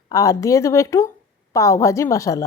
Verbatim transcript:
আর দিয়ে দেবো একটু পাওভাজি মশলা।